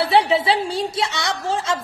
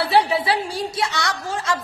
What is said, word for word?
doesn't mean कि आप वो अब